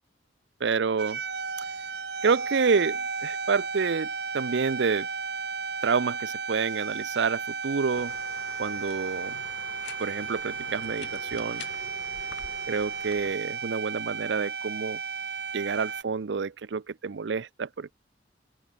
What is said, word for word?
Pero creo que es parte también de traumas que se pueden analizar a futuro cuando, por ejemplo, practicas meditación. Creo que es una buena manera de cómo llegar al fondo de qué es lo que te molesta,